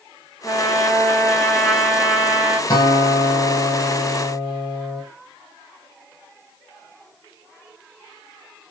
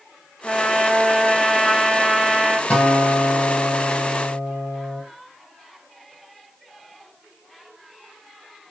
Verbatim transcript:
(no speech)